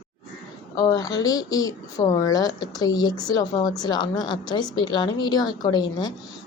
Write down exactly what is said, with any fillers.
ഓർലി ഈ ഫോണിൽ three എക്സിലോ four എക്സിലോ അങ്ങനെ അത്രയും സ്പീഡിലാണ് വീഡിയോ റെക്കോർഡ് ചെയ്യുന്നത്.